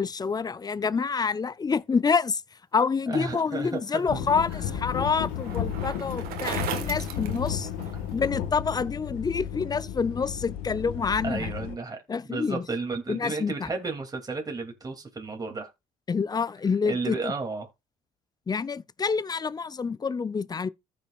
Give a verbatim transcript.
الشوارع يا جماعة لأ يا ناس أو يجيبوا وينزلوا خالص حارات وبلطجة وبتاع، في ناس في النُص بين الطبقة دي ودي، في ناس في النُص اتكلموا عنها، أيوه ده حقيقي، ما بالضبط فيش، الم في أنتِ ناس أنتِ متع بتحبي المسلسلات اللي بتوصف الموضوع ده، ال آه، اللي اللي ب تت آه. يعني اتكلم على معظم كُلّه بيتعل